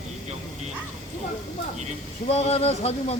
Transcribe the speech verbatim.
수박 하나 사주면